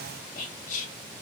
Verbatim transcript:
H.